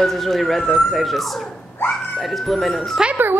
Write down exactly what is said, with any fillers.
It was really red though because I just I just blew my nose. Piper,